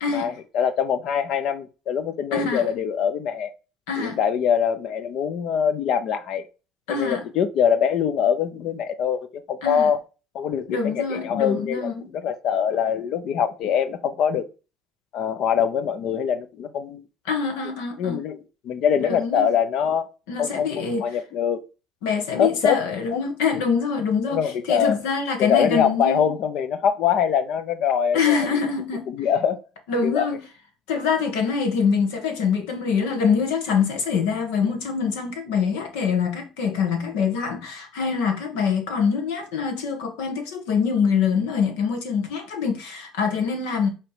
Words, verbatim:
À. Mà tại là trong vòng hai hai năm từ lúc nó sinh ra đến giờ là À. đều được ở với mẹ. Hiện À. tại bây giờ là mẹ là muốn, ơ, đi làm lại, cho nên là từ À. trước giờ là bé luôn ở với với mẹ thôi chứ không À. có không có được tìm ở Đúng nhà trẻ rồi, nhỏ hơn, đúng nên là rồi. cũng rất là sợ là lúc đi học thì em nó không có được, ờ, hòa đồng với mọi người hay là nó nó không À, à, à, nếu à. mà mình mình gia đình rất là Đúng rồi. sợ là nó Nó không sẽ không không bị hòa nhập được. bé sẽ Khớp bị khớp sợ, đúng không? À, đúng rồi, đúng rồi. Rất là bị Thì thực sợ, ra là cái cái đợt này nó đi học gần vài hôm xong rồi nó khóc quá hay là nó nó đòi ở nhà thì cũng cũng cũng dở, kiểu Đúng rồi. vậy. Thực ra thì cái này thì mình sẽ phải chuẩn bị tâm lý là gần như chắc chắn sẽ xảy ra với một trăm phần trăm các bé á, kể là các kể cả là các bé dạn hay là các bé còn nhút nhát, ơ, chưa có quen tiếp xúc với nhiều người lớn ở những cái môi trường khác á mình. À, thế nên là